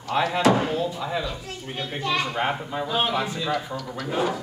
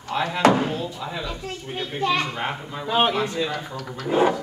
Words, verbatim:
I had a goal. I had a, so we get big things to wrap at my work, plastic wrap for over windows.